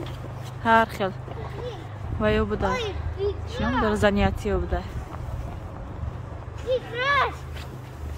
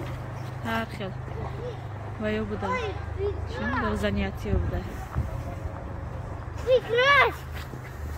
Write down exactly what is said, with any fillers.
har xil. Va yo'q bu da. Shunday bir занятие bu da.